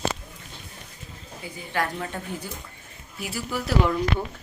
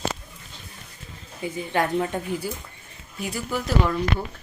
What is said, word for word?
এই যে রাজমাটা ভিজুক ভিজুক বলতে গরম হোক,